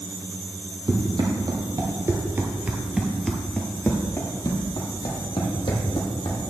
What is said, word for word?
(no speech)